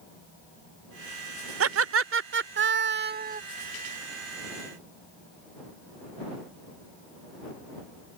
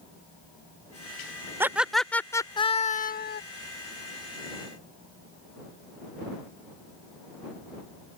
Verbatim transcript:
(no speech)